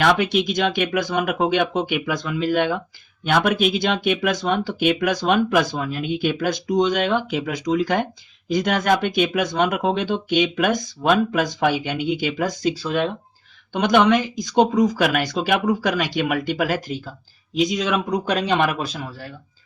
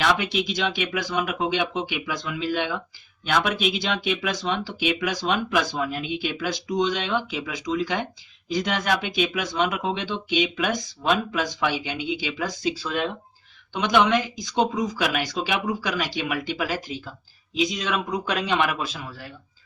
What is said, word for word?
यहाँ पे k की जगह k प्लस वन रखोगे आपको k प्लस वन मिल जाएगा। यहाँ पर k की जगह k प्लस वन तो k plus one plus one यानी कि k प्लस टू हो जाएगा, k प्लस टू लिखा है। इसी तरह से यहाँ पे k प्लस वन रखोगे तो k plus one plus five यानी कि k प्लस सिक्स हो जाएगा। तो मतलब हमें इसको प्रूफ करना है, इसको क्या प्रूफ करना है कि ये मल्टीपल है थ्री का। ये चीज अगर हम प्रूफ करेंगे हमारा क्वेश्चन हो जाएगा।